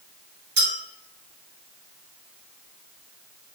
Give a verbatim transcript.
(no speech)